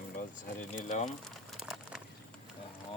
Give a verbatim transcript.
আমরা ঝাড়ে নিলাম। এখন